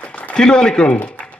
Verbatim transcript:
Kilo Alicon.